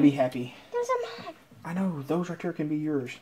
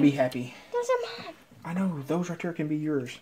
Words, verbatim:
Be happy. Those are mine. I know. Those right there can be yours.